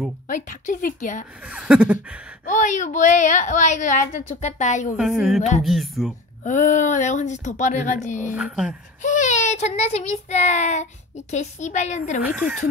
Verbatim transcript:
어이 닥쳐 이 새끼야. 어 이거 뭐예요? 와 이거 완전 좋겠다. 이거 왜 쓰는 거야? 독이 있어. 어 내가 혼자 더 빠르가지. 헤헤 존나 재밌어. 이 개 씨발년들아 왜 이렇게